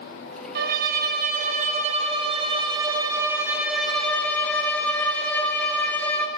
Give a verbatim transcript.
(no speech)